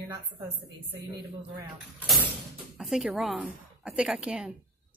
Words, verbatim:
You're not supposed to be, so you need to move around. I think you're wrong. I think I can.